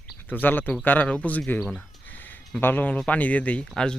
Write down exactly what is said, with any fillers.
তো জ্বালা তো কারার উপযোগী হইব না, ভালো ভালো পানি দিয়ে দিই। আর